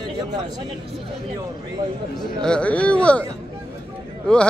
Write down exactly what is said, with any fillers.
ايوه